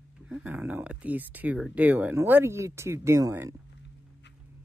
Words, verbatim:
I don't know what these two are doing. What are you two doing?